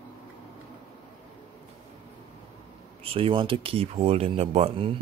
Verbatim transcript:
So you want to keep holding the button